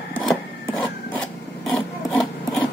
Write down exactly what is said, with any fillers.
(no speech)